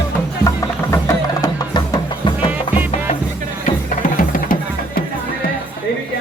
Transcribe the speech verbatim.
(no speech)